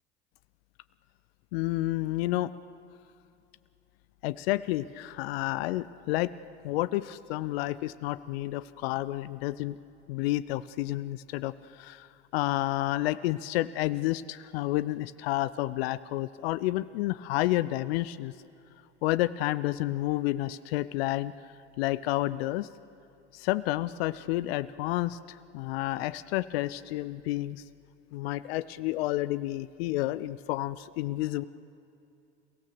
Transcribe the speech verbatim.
Mm, you know, exactly. I like what if some life is not made of carbon and doesn't breathe oxygen instead of uh, like instead exist uh, within stars or black holes or even in higher dimensions whether time doesn't move in a straight line like our does. Sometimes I feel advanced uh, extraterrestrial beings might actually already be here in forms invisible